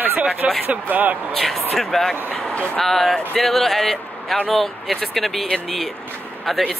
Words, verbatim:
Back Justin back. Justin back. Uh, did a little edit. I don't know. It's just gonna be in the other. It's